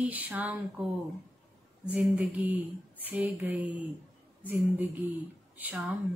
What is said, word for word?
शाम को जिंदगी से गई जिंदगी शाम